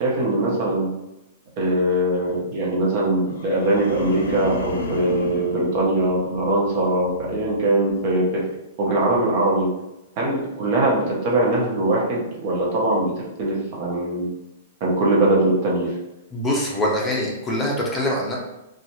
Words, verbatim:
شايف إن مثلا آه، يعني مثلا في أغاني في أمريكا أو في بريطانيا في فرنسا في أيا كان في في وفي العالم العربي، هل كلها بتتبع نهج واحد ولا طبعا بتختلف عن عن كل بلد والتانية؟ بص، هو الاغاني كلها بتتكلم عنها،